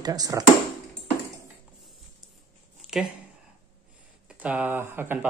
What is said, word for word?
tidak seret. Oke, kita akan pasang